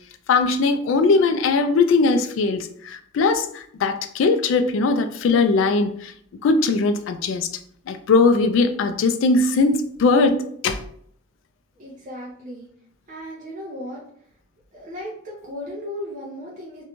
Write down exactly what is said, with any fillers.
functioning only when everything else fails. Plus, that guilt trip, you know, that filler line, good children adjust. Like, bro, we've been adjusting since birth. Exactly. And you know what? Like the golden rule, one more thing is